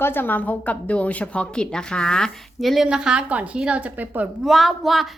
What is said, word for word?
ก็จะมาพบกับดวงเฉพาะกิจนะคะอย่าลืมนะคะก่อนที่เราจะไปเปิดว่าว่า